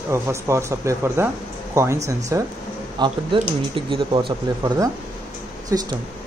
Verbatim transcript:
uh, first power supply for the coin sensor. After that we need to give the power supply for the system.